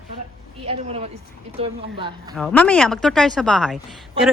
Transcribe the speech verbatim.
Para i-ano mo naman, ituloy mo ang bahay. Oh, mamaya, magtour tayo sa bahay. Pero